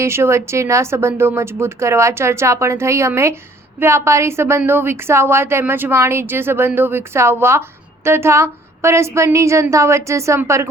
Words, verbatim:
દેશો વચ્ચેના સંબંધો મજબૂત કરવા ચર્ચા પણ થઈ. અમે વ્યાપારી સંબંધો વિકસાવવા તેમજ વાણિજ્ય સંબંધો વિકસાવવા તથા પરસ્પરની જનતા વચ્ચે સંપર્ક